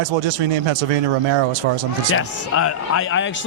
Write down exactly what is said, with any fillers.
We'll just rename Pennsylvania Romero as far as I'm concerned. Yes, uh, I, I actually